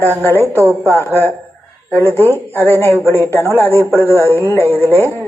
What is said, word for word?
பாடங்களை தொகுப்பாக எழுதி அதனை வெளியிட்ட நூல். அது இப்பொழுது இல்லை இதிலே.